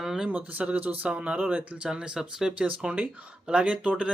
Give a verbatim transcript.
ఛానల్ని మొదటిసారిగా చూస్తూ ఉన్నారో రైతుల ఛానల్ని సబ్స్క్రైబ్ చేసుకోండి. అలాగే తోటి